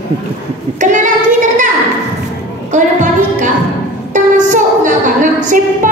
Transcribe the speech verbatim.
Kenal Twitter tak? Kalau panika, tak masuk nak anak sepak.